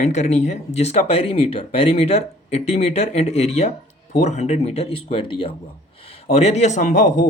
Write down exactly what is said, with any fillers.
Find करनी है, जिसका पेरीमीटर पेरीमीटर अस्सी मीटर एंड एरिया चार सौ मीटर स्क्वायर दिया हुआ। और यदि यह संभव हो